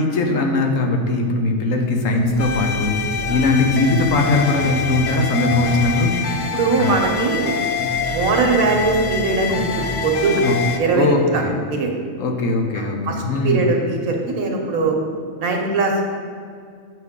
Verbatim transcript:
Teacher అన్నారు కాబట్టి ఇప్పుడు మీ పిల్లలకి సైన్స్‌తో పాటు ఇలాంటి జీవిత పాఠాలు కూడా చెప్తూ ఉంటారా సందర్భం వచ్చినప్పుడు? ఇప్పుడు మనకి మోరల్ వాల్యూస్ పీరియడ్ అని ఉంటుంది. పొద్దున్న ఇరవై ఓహ్! నిమిషాలు period. Okay. Okay. Okay. First హ్మ్. పీరియడ్ టీచర్‌కి నేను ఇప్పుడు నైన్త్ క్లాస్